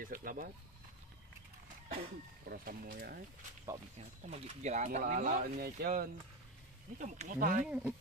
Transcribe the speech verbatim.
Isot labat. Rasa mo ya ay. Pabiknya ta magigirata ni mo. Mulalaan niya 'yon. Ito mo tayo.